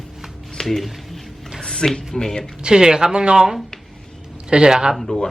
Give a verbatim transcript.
สี่สิบเมตรเฉยๆครับน้องๆเฉยๆครับด่วน